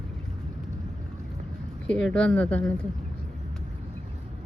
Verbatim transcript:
കേട് വന്നതാണിത്.